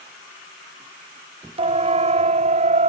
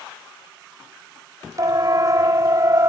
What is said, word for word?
(no speech)